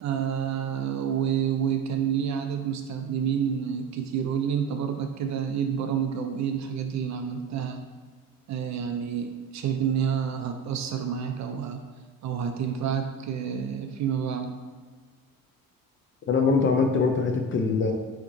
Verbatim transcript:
آه و- وكان ليه عدد مستخدمين كتير. قول لي انت برضك كده ايه البرامج او ايه الحاجات اللي عملتها، آه يعني شايف ان هي هتأثر معاك او ه- او هتنفعك آه فيما بعد. انا برضه عملت برضه حته